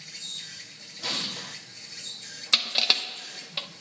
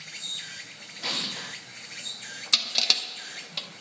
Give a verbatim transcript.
(no speech)